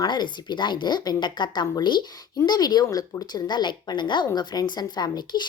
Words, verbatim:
Recipe தான் இது, வெண்டைக்காய் தம்புளி. இந்த வீடியோ உங்களுக்கு பிடிச்சிருந்தா லைக் பண்ணுங்கள், உங்கள் ஃப்ரெண்ட்ஸ் அண்ட் ஃபேமிலிக்கு